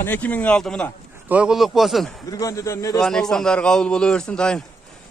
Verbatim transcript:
iki ming aldı buna. Toygulluk bolsun. Bir göndeden ne dess bolsun. Alexander kabul bolu versin dayım.